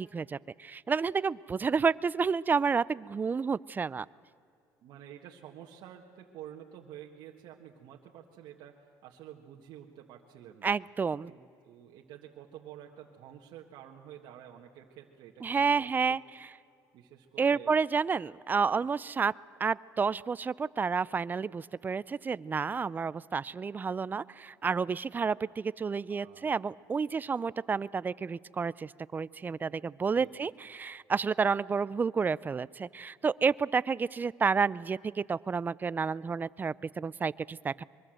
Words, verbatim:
ঠিক হয়ে যাবে। কিন্তু আমি তাদেরকে বোঝাতে পারতেছিলাম না যে আমার রাতে ঘুম হচ্ছে না। মানে এটা সমস্যাতে পরিণত হয়ে গিয়েছে, আপনি ঘুমাতে পারছেন এটা আসলে বুঝিয়ে উঠতে পারছিলেন না। একদম। কিন্তু এটা যে কত বড় একটা ধ্বংসের কারণ হয়ে দাঁড়ায় অনেকের ক্ষেত্রে এটা কিন্তু হ্যাঁ, হ্যাঁ। বাস্তব। বিশেষ করে এরপরে জানেন আ অলমোস্ট সাত, আট, দশ বছর পর তারা ফাইনালি বুঝতে পেরেছে যে না আমার অবস্থা আসলেই ভালো না। আরো বেশি খারাপের দিকে চলে আ গিয়েছে এবং ওই যে সময়টাতে আমি তাদেরকে রিচ করার চেষ্টা করেছি, আমি তাদেরকে জি, বলেছি, আসলে তারা অনেক বড় ভুল করে ফেলেছে। তো এরপর দেখা গেছে যে তারা নিজে থেকে তখন আমাকে নানান ধরনের থেরাপিস্ট এবং সাইকিয়াট্রিস্ট দেখা